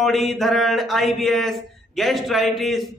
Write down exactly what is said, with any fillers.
body, dharan, I B S, gastritis,